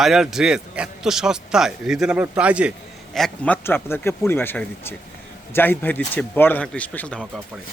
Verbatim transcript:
Viral dress এত সস্তায় reasonable প্রাইজে একমাত্র আপনাদেরকে পূর্ণিমা শাড়ি দিচ্ছে, জাহিদ ভাই দিচ্ছে বড় একটা স্পেশাল ধামাকা অফারে।